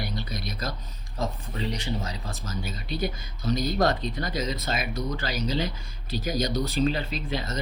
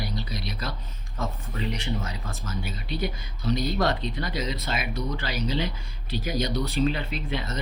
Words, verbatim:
Triangle का area का of relation हमारे पास बन जाएगा। ठीक है, तो हमने यही बात की थी ना कि अगर साइड दो ट्रायंगल है, ठीक है, या दो सिमिलर फिग्स हैं, अगर